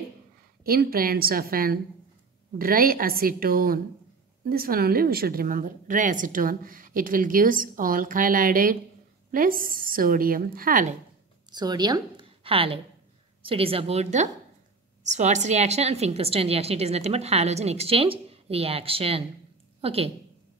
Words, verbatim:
in presence of an dry acetone. This one only we should remember. Dry acetone. It will give alkyl iodide plus sodium halide. Sodium halide. So it is about the Schwarz reaction and Finkelstein reaction. It is nothing but halogen exchange reaction. Okay.